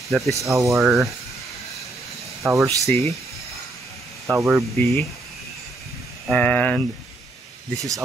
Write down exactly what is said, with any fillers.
That is our Tower C, Tower B, and this is